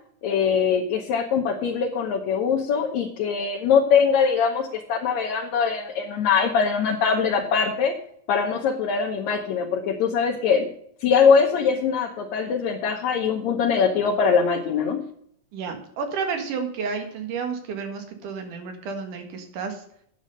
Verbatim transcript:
eh, que sea compatible con lo que uso y que no tenga, digamos, que estar navegando en, en un iPad, en una tablet aparte, para no saturar a mi máquina, porque tú sabes que si hago eso ya es una total desventaja y un punto negativo para la máquina, ¿no? Ya. Otra versión que hay, tendríamos que ver más que todo en el mercado en el que estás.